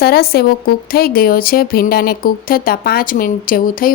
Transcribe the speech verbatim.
સરસ એવો કૂક થઈ ગયો છે. ભીંડાને કૂક થતાં પાંચ મિનિટ જેવું થયું